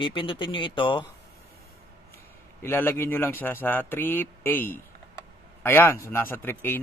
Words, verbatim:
pipindutin nyo ito, ilalagay nyo lang siya sa trip A. Ayan, so nasa trip A